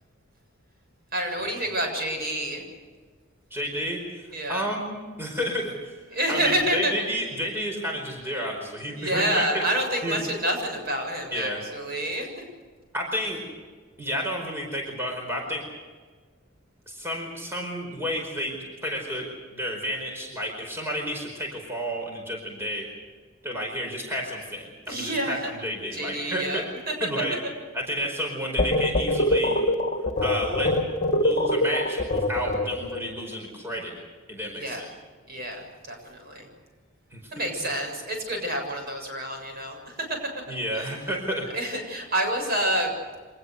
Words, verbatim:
I don't know. What do you think about J D? J D? Yeah. Um, I mean, J D, J D is kind of just there, honestly. Yeah, I don't think much of nothing about him, yeah. actually. I think, yeah, I don't really think about him, but I think some some ways they play that to their advantage. Like, if somebody needs to take a fall in the Judgment Day, they're like, here, just pass him Finn. I mean, just yeah. pass him J D. Like, yeah. like, I think that's someone that they can easily uh, let lose a match without them really losing the credit, if that makes yeah. sense. Yeah, definitely. That makes sense. It's good to have one of those around, you know? Yeah. I was, uh,